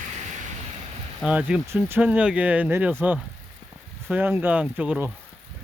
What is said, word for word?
아, 지금 춘천역에 내려서 서양강 쪽으로